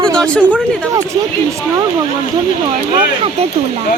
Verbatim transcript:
দর্শন করে নিলাম। কৃষ্ণ গোবর্ধন বর্মা হাতে তোলা।